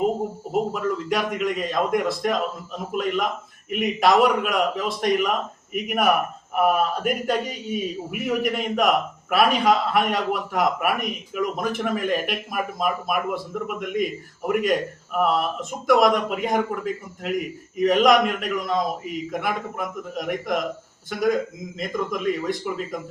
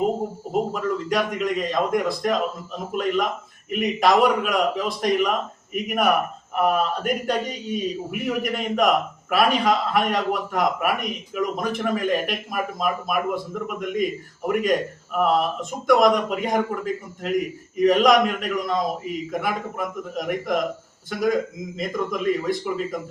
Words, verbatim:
ಹೋಗು ಹೋಗು ಬರಲು ವಿದ್ಯಾರ್ಥಿಗಳಿಗೆ ಯಾವುದೇ ರಸ್ತೆ ಅನುಕೂಲ ಇಲ್ಲ, ಇಲ್ಲಿ ಟವರ್ಗಳ ವ್ಯವಸ್ಥೆ ಇಲ್ಲ. ಈಗಿನ ಅದೇ ರೀತಿಯಾಗಿ ಈ ಹುಲಿ ಯೋಜನೆಯಿಂದ ಪ್ರಾಣಿ ಹಾನಿಯಾಗುವಂತಹ ಪ್ರಾಣಿಗಳು ಮನುಷ್ಯನ ಮೇಲೆ ಅಟ್ಯಾಕ್ ಮಾಡಿ ಮಾಡುವ ಸಂದರ್ಭದಲ್ಲಿ ಅವರಿಗೆ ಸೂಕ್ತವಾದ ಪರಿಹಾರ ಕೊಡಬೇಕು ಅಂತ ಹೇಳಿ ಇವೆಲ್ಲ ನಿರ್ಣಯಗಳು ನಾವು ಈ ಕರ್ನಾಟಕ ಪ್ರಾಂತದ ರೈತ ಸಂಘ ನೇತೃತ್ವದಲ್ಲಿ ವಹಿಸ್ಕೊಳ್ಬೇಕಂತ